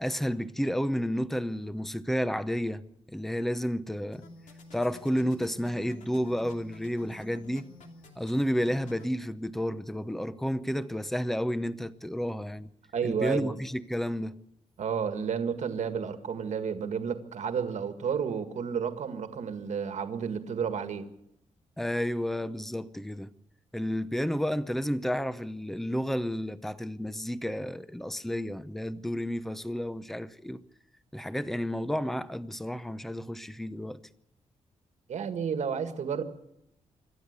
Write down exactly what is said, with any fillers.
اسهل بكتير قوي من النوتة الموسيقية العادية اللي هي لازم ت... تعرف كل نوتة اسمها ايه، الدو بقى والري والحاجات دي. اظن بيبقى لها بديل في الجيتار، بتبقى بالارقام كده، بتبقى سهلة قوي ان انت تقراها يعني. ايوه البيانو ايوه. مفيش الكلام ده. اه، اللي هي النوتة اللي هي بالارقام، اللي هي بيبقى جايب لك عدد الاوتار وكل رقم رقم العمود اللي بتضرب عليه. ايوه بالظبط كده. البيانو بقى انت لازم تعرف ال- اللغة ال- بتاعت المزيكا الأصلية اللي هي الدو ري مي فا صول لا ومش عارف ايه الحاجات. يعني الموضوع معقد بصراحة، مش عايز اخش فيه دلوقتي. يعني لو عايز تجرب.